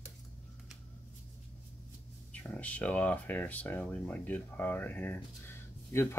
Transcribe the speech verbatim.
Trying to show off here, so I'll leave my good pile right here. Good